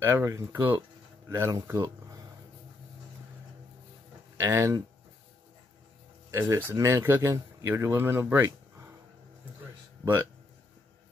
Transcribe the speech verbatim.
Whoever can cook, let them cook. And if it's the men cooking, give the women a break. But